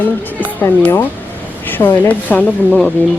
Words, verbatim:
Hiç istemiyor. Şöyle bir tane de bundan alayım.